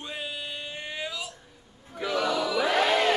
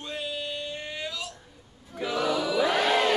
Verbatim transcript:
Well, go away.